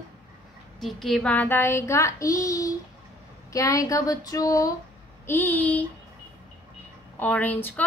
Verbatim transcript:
T के बाद आएगा ई, क्या आएगा बच्चों? ई। ऑरेंज का